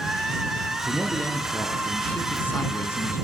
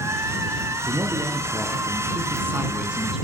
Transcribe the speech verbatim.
The model aircraft then tilted sideways into